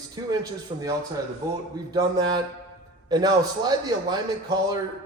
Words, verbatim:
two inches from the outside of the boat. We've done that. And now slide the alignment collar